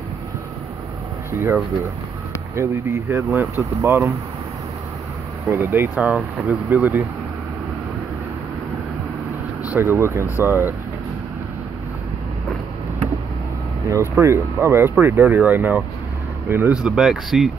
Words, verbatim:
So you have the L E D headlamps at the bottom for the daytime visibility. Let's take a look inside. You know, it's pretty, my bad, it's pretty dirty right now. You know, this is the back seat.